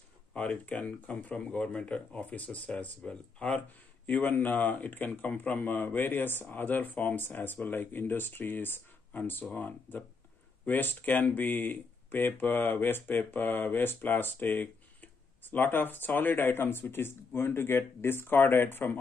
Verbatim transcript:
or it can come from government offices as well, or even uh, it can come from uh, various other forms as well, like industries and so on. The waste can be paper, waste paper, waste plastic, lot of solid items which is going to get discarded from